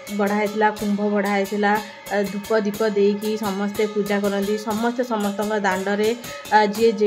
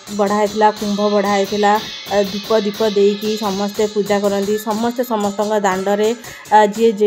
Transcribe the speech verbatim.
बढ़ाइला कुंभ बढ़ाइला धूप दीप देकी समस्ते पूजा करती समस्ते समस्त दांडे जी